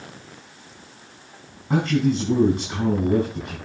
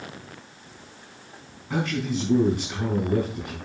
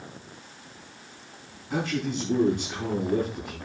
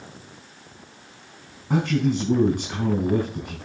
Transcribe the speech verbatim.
After these words, Carl left the